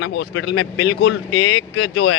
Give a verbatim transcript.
hospital में बिल्कुल एक जो है